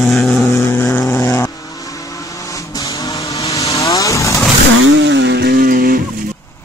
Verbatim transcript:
(no speech)